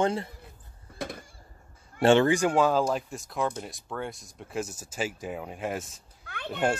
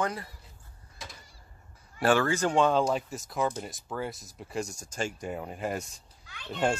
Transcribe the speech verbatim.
One. Now the reason why I like this Carbon Express is because it's a takedown. It has, it has